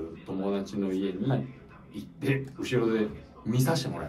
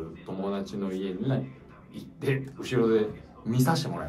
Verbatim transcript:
友達の家に行って後ろで見させてもら